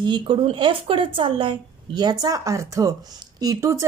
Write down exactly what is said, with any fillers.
E कडून F कडे चाललाय, याचा अर्थ ई टू चे